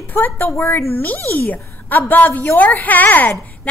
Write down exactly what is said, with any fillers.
put the word me above your head. Now,